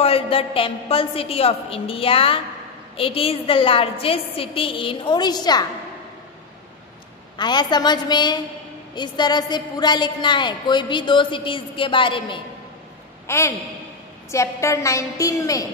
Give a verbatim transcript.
called the temple city of India. It is the largest city in Odisha. आया समझ में? इस तरह से पूरा लिखना है कोई भी दो सिटीज के बारे में. एंड चैप्टर नाइनटीन में